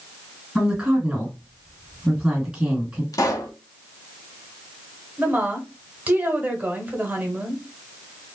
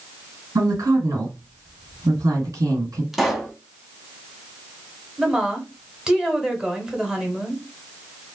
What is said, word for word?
From the cardinal, replied the king. Con- Mamma, do you know where they're going for the honeymoon?